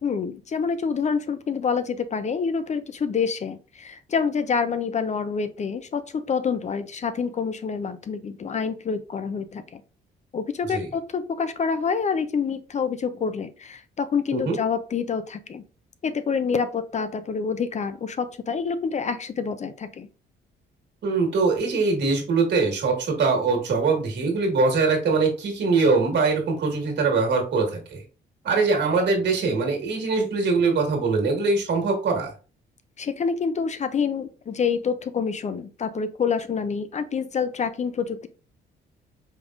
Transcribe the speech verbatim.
হুম, যেমন এই যে উদাহরণস্বরূপ কিন্তু বলা যেতে পারে ইউরোপের কিছু দেশে, যেমন যে জার্মানি বা নরওয়েতে স্বচ্ছ তদন্ত আর এই যে স্বাধীন কমিশনের মাধ্যমে কিন্তু আইন প্রয়োগ করা হয়ে থাকে। জি। অভিযোগের তথ্য প্রকাশ করা হয় আর এই যে মিথ্যা অভিযোগ করলে তখন হু, কিন্তু হু। জবাবদিহিতাও থাকে। এতে করে নিরাপত্তা, তারপরে অধিকার ও স্বচ্ছতা এগুলো কিন্তু একসাথে বজায় থাকে। হুম, তো এই যে এই দেশগুলোতে স্বচ্ছতা ও জবাবদিহি এগুলি বজায় রাখতে মানে কি, কি নিয়ম বা এরকম প্রযুক্তি তারা ব্যবহার করে থাকে? আর এই যে আমাদের দেশে মানে এই জিনিসগুলি যেগুলির কথা বললেন, এগুলি সম্ভব করা? সেখানে কিন্তু স্বাধীন যেই তথ্য কমিশন, তারপরে খোলা শুনানি আর ডিজিটাল ট্র্যাকিং প্রযুক্তি